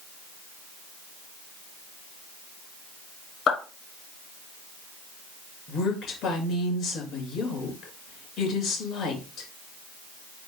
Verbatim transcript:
Worked by means of a yoke, it is light.